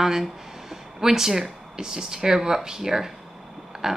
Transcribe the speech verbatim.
And winter is just terrible up here. Um,